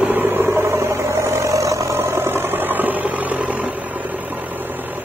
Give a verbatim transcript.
(no speech)